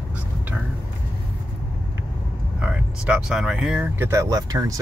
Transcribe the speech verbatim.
Turn. All right, stop sign right here. Get that left turn signal.